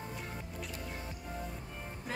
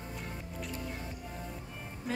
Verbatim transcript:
(no speech)